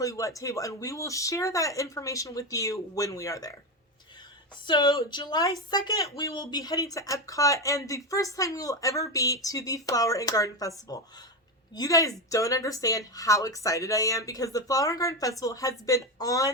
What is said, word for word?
what table, and we will share that information with you when we are there. So July second, we will be heading to Epcot, and the first time we will ever be to the Flower and Garden Festival. You guys don't understand how excited I am, because the Flower and Garden Festival has been on